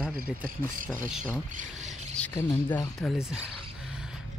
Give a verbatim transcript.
בבית הכנסת הראשון יש כאן אנדרטה לזה